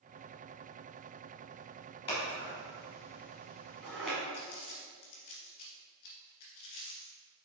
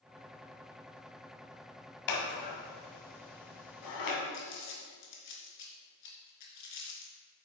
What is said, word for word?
(no speech)